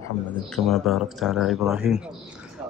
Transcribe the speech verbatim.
محمد كما باركت على إبراهيم